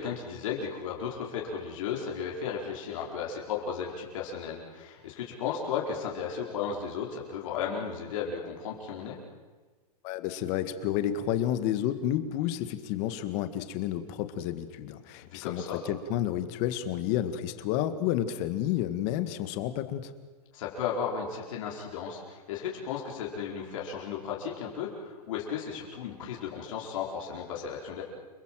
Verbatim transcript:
quelqu'un qui disait que découvrir d'autres fêtes religieuses, ça lui avait fait réfléchir un peu à ses propres habitudes personnelles. Est-ce que tu penses, toi, que s'intéresser aux croyances des autres, ça peut vraiment nous aider à mieux comprendre qui on est? Ouais, bah, c'est vrai, explorer les croyances des autres nous pousse effectivement souvent à questionner nos propres habitudes, hein. Puis Puis ça comme montre à ça, quel point nos rituels sont liés à notre histoire ou à notre famille, même si on s'en rend pas compte. ça peut avoir ouais, une certaine incidence. Est-ce que tu penses que ça peut nous faire changer nos pratiques un peu? Ou est-ce que c'est surtout une prise de conscience sans forcément passer à l'action?